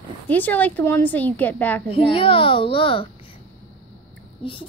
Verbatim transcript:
These are like the ones that you get back again. Yo, look. You see